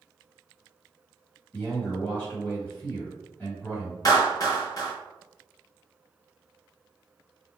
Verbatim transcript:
The anger washed away the fear and brought him